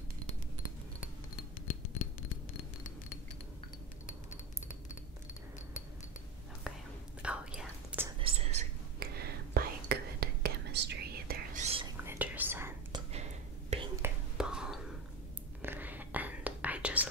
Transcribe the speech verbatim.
Okay. Oh yeah, so this is by Good Chemistry, their signature scent, Pink Balm. And I just